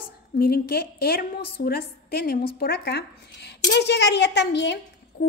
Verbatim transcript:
Miren qué hermosuras tenemos por acá. Les llegaría también